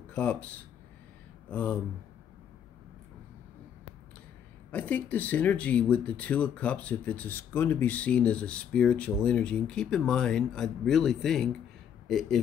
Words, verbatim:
Cups. Um, I think this energy with the Two of Cups, if it's going to be seen as a spiritual energy, and keep in mind, I really think if